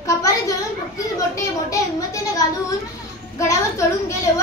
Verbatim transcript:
कपारी धरून भक्तीचे बोटे मोठे हिंमतीने घालून गडावर चढून गेले व